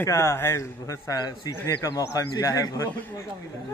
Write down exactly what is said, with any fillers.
का है, बहुत सीखने का मौका मिला है बहुत।